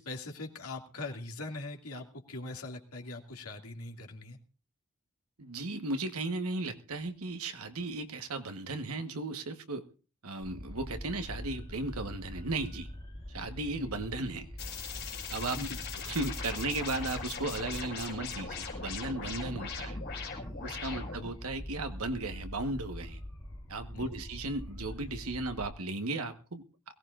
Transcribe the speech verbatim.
Specific आपका reason है कि आपको क्यों ऐसा लगता है कि आपको शादी नहीं करनी है? जी, मुझे कहीं न कहीं लगता है कि शादी एक ऐसा बंधन है जो सिर्फ़ अम, वो कहते हैं ना शादी प्रेम का बंधन है, नहीं जी, शादी एक बंधन है। अब आप करने के बाद आप उसको अलग-अलग नाम मत दीजिए, बंधन बंधन होता है। उसका मतलब होता है कि आप बंध गए हैं, बाउंड हो गए हैं। आप वो डिसीज़न जो भी डिसीज़न अब आप लेंगे आपको अ,